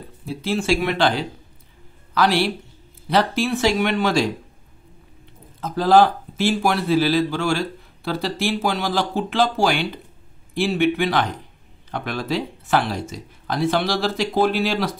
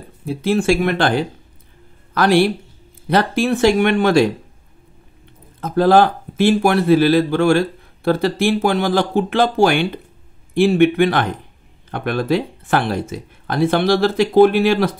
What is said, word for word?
हे तीन सेगमेंट आहेत आणि ह्या तीन सेगमेंटमध्ये आपल्याला तीन पॉईंट्स दिलेले आहेत, बरोबर आहेत. तर त्या तीन पॉईंटमधला कुठला पॉईंट इन बिटवीन आहे आपल्याला ते सांगायचं आहे. आणि समजा जर ते कोलिनियर नसतील